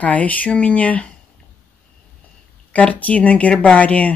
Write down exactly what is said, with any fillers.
Какая еще у меня картина гербария?